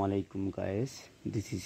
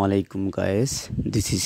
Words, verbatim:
Assalamualaikum guys, this is